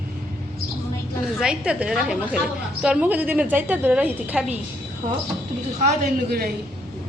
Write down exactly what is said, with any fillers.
যাইতা ধরে রাখে মুখে তোর মুখে যদি আমি যাইতা ধরে রাখি তুই খাবি হ্যাঁ তুমি তো খাওয়া দাওয়া করে রাখি